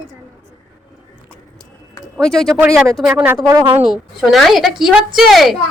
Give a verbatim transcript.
ওই যে ওই যে পড়ে যাবে, তুমি এখন এত বড় হওনি। সোনাই এটা কি হচ্ছে?